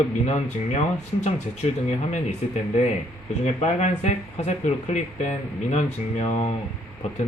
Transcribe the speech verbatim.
민원 증명, 신청 제출 등의 화면이 있을 텐데 그 중에 빨간색 화살표로 클릭된 민원 증명 버튼